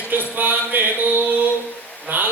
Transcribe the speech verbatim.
స్వామి